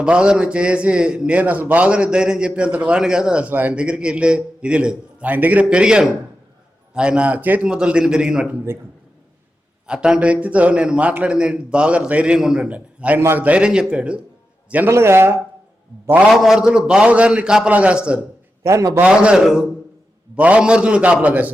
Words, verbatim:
బావగారిని చేసి నేను అసలు బావగారి ధైర్యం చెప్పేంత వాడిని కాదు, అసలు ఆయన దగ్గరికి వెళ్ళే ఇది లేదు. ఆయన దగ్గర పెరిగాను, ఆయన చేతి ముద్దలు తిని పెరిగినటువంటి వ్యక్తి. అట్లాంటి వ్యక్తితో నేను మాట్లాడింది బావగారు ధైర్యంగా ఉండండి అని. ఆయన మాకు ధైర్యం చెప్పాడు. జనరల్గా బావమరుదులు బావగారిని కాపలా కాస్తారు, కానీ మా బావగారు బావమరుదులు కాపలా కాస్తారు.